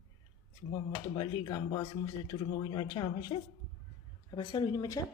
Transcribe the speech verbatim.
Semua motor balik, gambar semua saya turun bawah ni macam macam. Apa pasal ni macam?